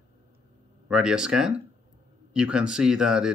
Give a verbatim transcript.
radio scan, you can see that it